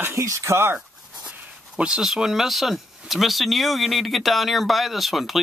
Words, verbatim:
Nice car. What's this one missing? It's missing you. You need to get down here and buy this one, please.